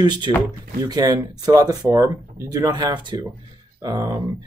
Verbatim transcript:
choose to, you can fill out the form. You do not have to. Um,